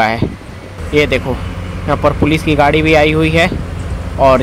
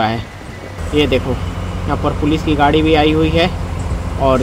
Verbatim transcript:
है। ये देखो यहाँ पर पुलिस की गाड़ी भी आई हुई है और